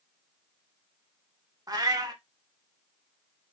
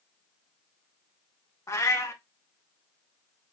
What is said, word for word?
Bye.